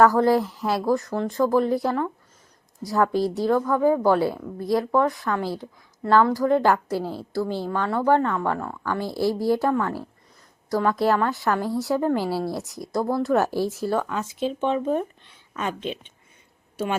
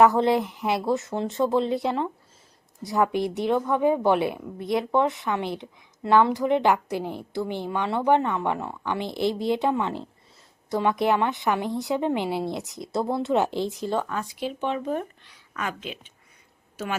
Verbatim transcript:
তাহলে হ্যাঁ গো শুনছো বললি কেন? ঝাঁপি দৃঢ়ভাবে বলে, বিয়ের পর স্বামীর নাম ধরে ডাকতে নেই। তুমি মানো বা না মানো, আমি এই বিয়েটা মানি। তোমাকে আমার স্বামী হিসেবে মেনে নিয়েছি। তো বন্ধুরা, এই ছিল আজকের পর্বের আপডেট। তোমাদের